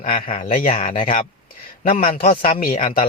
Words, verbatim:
อาหารและยานะครับน้ำมันทอดซ้ำมีอันตราย